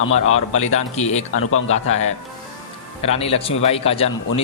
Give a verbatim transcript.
अमर और बलिदान की एक अनुपम गाथा है। रानी लक्ष्मीबाई का जन्म